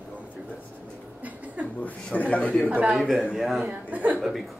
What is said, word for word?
Going through this to make a movie something you didn't believe in, yeah. yeah. yeah that'd be cool.